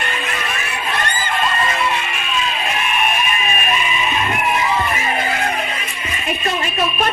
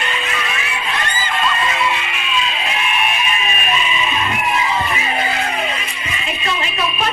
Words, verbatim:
Ikaw, ikaw,